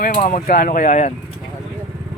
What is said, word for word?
May mga magkano kaya yan?